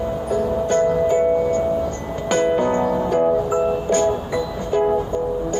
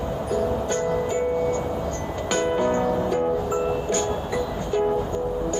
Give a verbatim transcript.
(no speech)